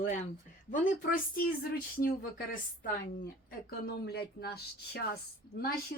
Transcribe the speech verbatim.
Лампи. Вони прості і зручні у використанні, економлять наш час, наші